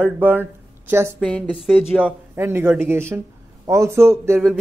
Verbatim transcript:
heartburn, chest pain, dysphagia and regurgitation. Also there will be